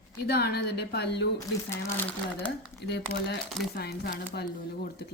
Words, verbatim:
ഇതാണ് അതിൻ്റെ പല്ലു ഡിസൈൻ വന്നിട്ടുള്ളത്. ഇതേപോലെ ഡിസൈൻസ് ആണ് പല്ലുവിൽ കൊടുത്തിട്ടുള്ളത്.